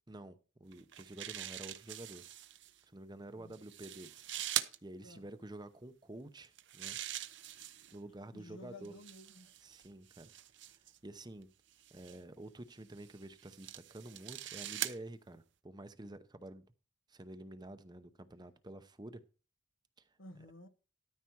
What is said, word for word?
Não, o esse jogador não, era outro jogador. Se não me engano, era o A W P dele. E aí eles é. tiveram que jogar com o coach, né? No lugar do o jogador. jogador Sim, cara. E assim, é, outro time também que eu vejo que tá se destacando muito é a M B R, cara. Por mais que eles acabaram sendo eliminados, né, do campeonato pela Fúria. Uhum.